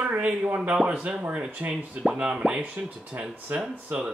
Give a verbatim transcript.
two hundred eighty-one dollars in, we're going to change the denomination to ten cents so that